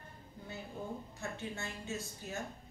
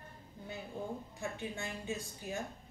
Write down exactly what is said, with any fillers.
में वो thirty nine days किया।